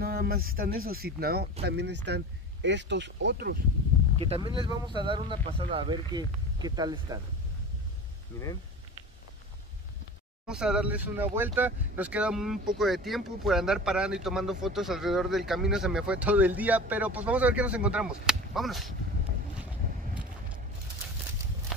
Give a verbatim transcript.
nada más están esos, sino también están estos otros, que también les vamos a dar una pasada a ver qué, qué tal están. Miren, vamos a darles una vuelta. Nos queda un poco de tiempo por andar parando y tomando fotos alrededor del camino. Se me fue todo el día, pero pues vamos a ver qué nos encontramos. Vámonos.